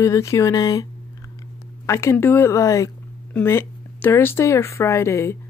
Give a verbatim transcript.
do the Q and A. I can do it like May Thursday or Friday.